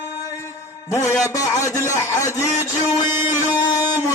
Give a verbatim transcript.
مو يا بعد لحد يجي ويلوم